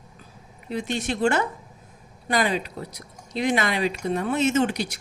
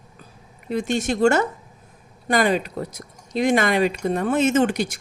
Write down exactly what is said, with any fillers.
ఇవి తీసి కూడా నానబెట్టుకోవచ్చు. ఇది నానబెట్టుకుందాము, ఇది ఉడికించుకుందాం.